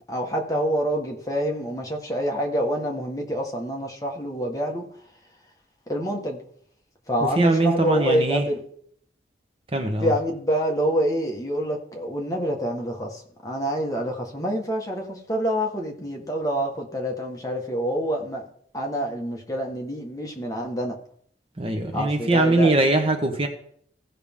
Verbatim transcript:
او حتى هو راجل فاهم وما شافش اي حاجة، وانا مهمتي اصلا ان انا اشرح له وابيع له المنتج، وفي فانا اشرح عميل له طبعا هو يعني يتقبل. ايه. كمل في اه. عميل بقى اللي هو ايه يقول لك والنبي لا تعمل لي خصم، انا عايز عليه خصم، ما ينفعش عليه خصم، طب لو هاخد اتنين، طب لو هاخد تلاتة ومش عارف ايه، وهو ما انا المشكلة ان دي مش من عندنا. ايوه يعني اصل في ده عميل ده يريحك وفي